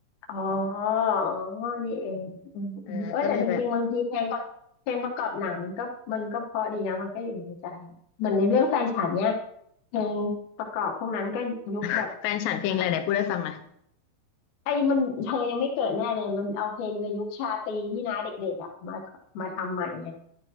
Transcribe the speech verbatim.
อ๋ออ๋อนี่เองอืมอืเออมเออแต่จก็เลยแบบริงๆบางทีเพลงประเพลงประกอบหนังมันก็มันก็เพราะดีนะมันก็อยู่ในใจเหมือนในเรื่องแฟนฉันเนี่ยเพลงประกอบพวกนั้นก็ยุคแบบแฟนฉันเพลงอะไรไหนพูดให้ฟังหน่อยไอ้มันเธอยังไม่เกิดแน่เลยมันเอาเพลงในยุคชาตรีที่น้าเด็กๆอ่ะมามาทำใหม่ไง